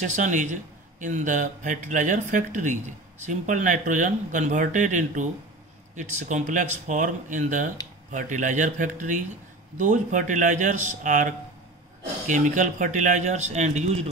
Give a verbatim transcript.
Station is in the fertilizer factories. Simple nitrogen converted into its complex form in the fertilizer factories. Those fertilizers are chemical fertilizers and used